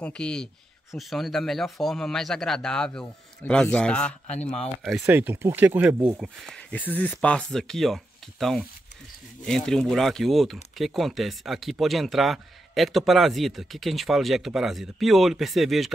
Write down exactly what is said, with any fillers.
com que funcione da melhor forma, mais agradável o bem-estar animal. É isso aí, então. Por que com o reboco? Esses espaços aqui, ó, que estão entre um buraco e outro, o que, que acontece? Aqui pode entrar ectoparasita. O que, que a gente fala de ectoparasita? Piolho, percevejo,